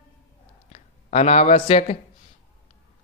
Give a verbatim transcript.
अनावश्यक